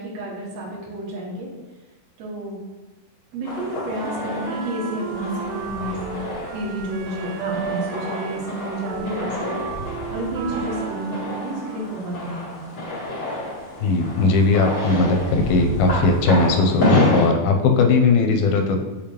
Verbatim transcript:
कारगर साबित हो जाएंगे। तो बिल्कुल प्रयास करेंगे कि इसे मेरी जो आपने सोचा है इसे हम जानने कर सकें और इतनी अच्छी रिसर्च बनाएं, इसके लिए बहुत धन्यवाद। जी, मुझे भी आपकी मदद करके काफ़ी अच्छा महसूस होता है और आपको कभी भी मेरी ज़रूरत हो